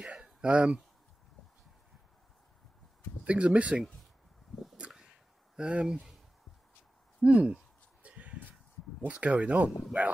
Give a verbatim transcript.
um, things are missing. Um, hmm, what's going on? Well,